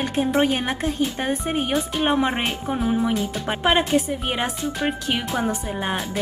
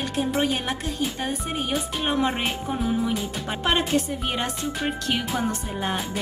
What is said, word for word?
el que enrollé en la cajita de cerillos y lo amarré con un moñito para, para que se viera super cute cuando se la